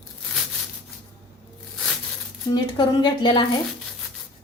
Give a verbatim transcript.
नीट करून घेतलेला आहे.